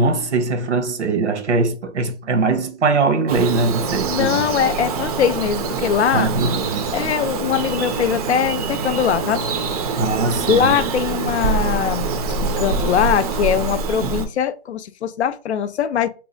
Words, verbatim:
Não sei se é francês, acho que é, espa- é, es- é mais espanhol e inglês, né? Não sei. Não, é, é francês mesmo, porque lá, Francês. é, um amigo meu fez até intercâmbio lá, sabe? Ah, sim. Lá tem uma, um canto lá que é uma província como se fosse da França, mas